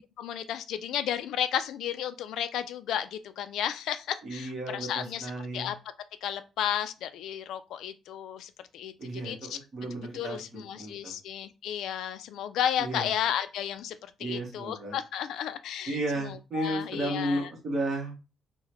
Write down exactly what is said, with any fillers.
Komunitas, jadinya dari mereka sendiri untuk mereka juga gitu kan ya. Iya, lepas Perasaannya seperti naik. apa ketika lepas dari rokok itu, seperti itu. Iya, Jadi itu bener-bener kita betul-betul harus semua dukung itu. sisi. Iya, semoga ya Kak Iya. ya ada yang seperti Iya, itu. semoga. Iya, ini Semoga, sudah menu iya. sudah